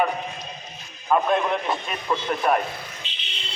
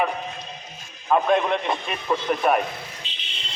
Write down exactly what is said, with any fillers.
আমরা এগুলো নিশ্চিত করতে চাই।